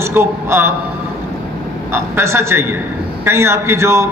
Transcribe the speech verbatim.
उसको आ, आ, पैसा चाहिए, कहीं आपकी जो